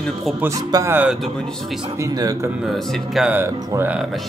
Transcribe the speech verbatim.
ne propose pas de bonus free spin comme c'est le cas pour la machine.